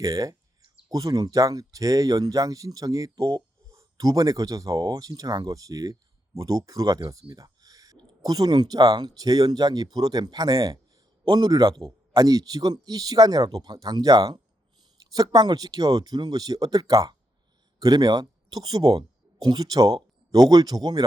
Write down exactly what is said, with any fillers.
함께 구속영장 재연장 신청이 또 두 번에 걸쳐서 신청한 것이 모두 불허가 되었습니다. 구속영장 재연장이 불허된 판에 오늘이라도, 아니 지금 이 시간이라도 당장 석방을 시켜주는 것이 어떨까? 그러면 특수본, 공수처 요걸 조금이라도